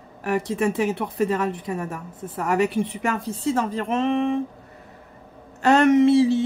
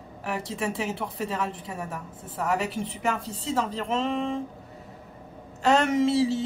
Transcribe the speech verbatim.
euh, qui est un territoire fédéral du Canada, c'est ça, avec une superficie d'environ un million